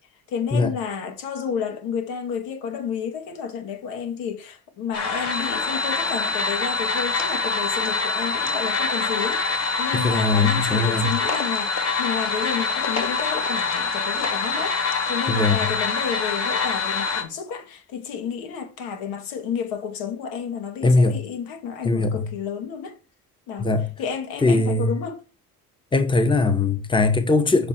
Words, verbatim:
Thế nên Dạ. là cho dù là người ta người kia có đồng ý với cái thỏa thuận đấy của em thì mà em bị phanh phui tất cả những cái đấy ra thì thôi chắc là cuộc đời sự nghiệp của em cũng, gọi là, không còn gì ấy. Thế nên là cá Vâng, nhân chị dạ thì chị vâng. nghĩ rằng là mình làm cái gì mình cũng phải nghĩ đến cái hậu quả của cái việc đó nữa. Thế nên là ngoài cái Vâng. vấn đề về hậu quả về mặt cảm xúc á, thì chị nghĩ là cả về mặt sự nghiệp và cuộc sống của em là nó bị Em sẽ hiểu, bị impact, nó ảnh em hưởng cực hiểu. kỳ lớn luôn á. Đó, Dạ. thì em em em thấy Thì có đúng không? em thấy là cái cái câu chuyện